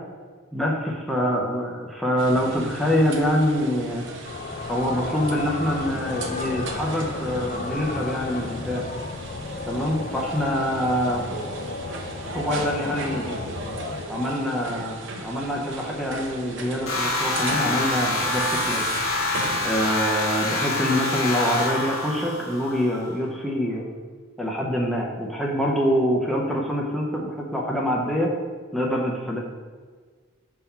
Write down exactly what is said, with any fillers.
بس ف... فلو تتخيل يعني هو مطلوب مننا احنا ان يتحرك بنسب يعني من قدام. تمام. فاحنا اولا يعني عملنا عملنا كذا حاجه يعني زياده في المشروع. كمان عملنا ضبط كلاس بحيث ان مثلا لو العربيه دي تخشك النور يطفي الى حد ما، وبحيث برضه في التراسونيك سنسور بحيث لو حاجه معديه نقدر نتفاداها.